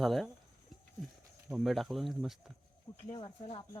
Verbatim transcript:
झालं बॉम्बे टाकलं नाही मस्त कुठल्या वर्षाला आपला